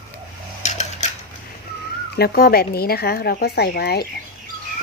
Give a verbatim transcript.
แล้วก็แบบนี้นะคะเราก็ใส่ไว้